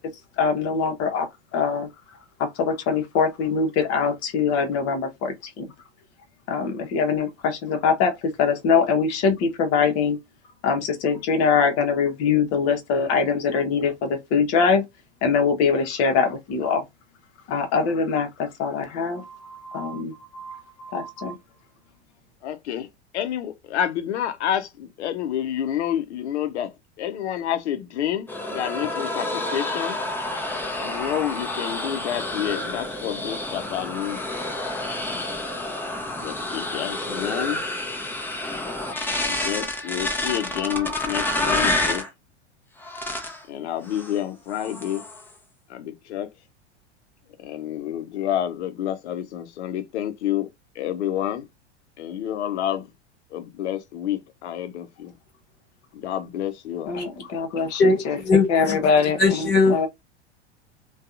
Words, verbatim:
it's um, no longer uh, October twenty-fourth. We moved it out to uh, November fourteenth. Um, if you have any questions about that, please let us know. And we should be providing, um, Sister Adrena are going to review the list of items that are needed for the food drive, and then we'll be able to share that with you all. Uh, other than that, that's all I have, um, Pastor. Okay. Any, I did not ask. Anyway, you know, you know that anyone has a dream that needs interpretation. You know, you can do that here. That's for those that are new. Yes, yes, we'll see again next Wednesday, and I'll be here on Friday at the church, and we'll do our regular service on Sunday. Thank you, everyone, and you all have a blessed week ahead of you. God bless you. God bless you. Take care, everybody. Bless you.